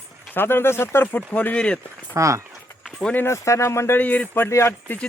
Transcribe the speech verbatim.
साधारणतः सत्तर फूट खोल विहीर आहेत. हा कोणी नसताना मंडळी विहिरीत पडली, तिची